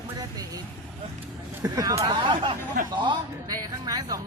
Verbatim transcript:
ไม่ได้เตะอีกเอาละสองเตะข้างในสอง